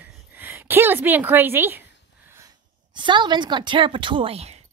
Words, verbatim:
Kayla's being crazy. Sullivan's gonna tear up a toy.